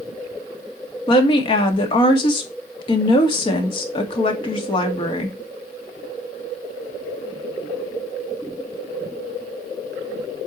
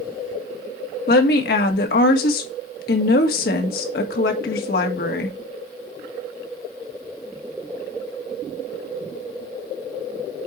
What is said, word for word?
Let me add that ours is in no sense a collector's library.